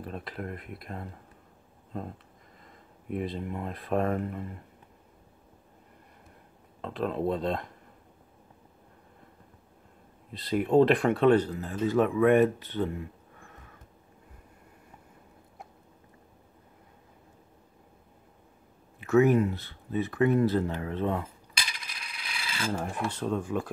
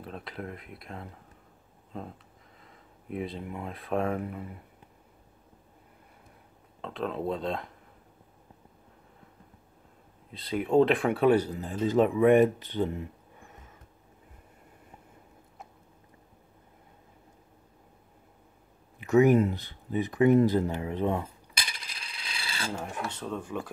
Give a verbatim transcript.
Got a clue if you can. Right. Using my phone, and I don't know whether you see all different colours in there. There's like reds and greens. There's greens in there as well. You know, if you sort of look